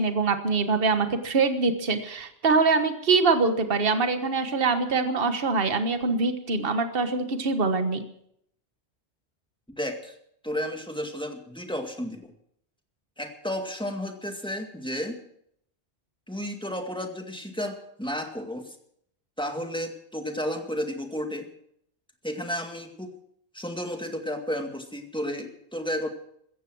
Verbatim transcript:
এবং আপনি এভাবে আমাকে থ্রেট দিচ্ছেন, তাহলে আমি কি বা বলতে পারি? আমার এখানে আসলে আমি তো এখন অসহায়, আমি এখন ভিকটিম। আমার তো আসলে কিছুই বলার নেই। দেখ, তোরে আমি সোজা সোজা দুইটা অপশন দিব। একটা অপশন হইতেছে যে তুই তোর অপরাধ যদি স্বীকার না করস তাহলে তোকে চালান করে দিব কোর্টে। এখানে আমি খুব সুন্দর মতোই তোকে আপ্যায়ন করছি, তোরে তোর গায়ে